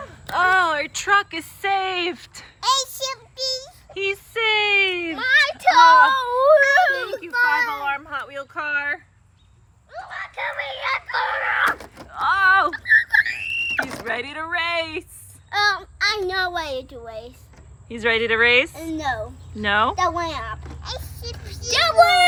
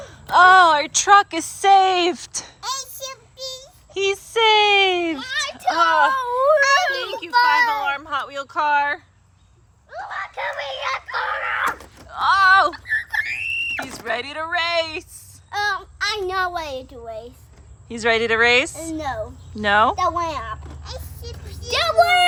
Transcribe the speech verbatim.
Oh, our truck is saved. He's saved. Oh, thank you, Five Alarm Hot Wheel car. Oh, he's ready to race. Um, I'm not ready to race. He's ready to race? No. No? That went up. That went